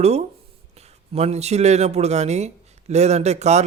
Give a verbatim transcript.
మనిషి లేనప్పుడు కానీ లేదంటే కార్